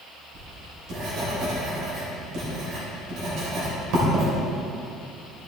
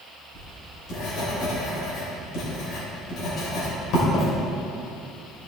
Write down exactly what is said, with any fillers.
(no speech)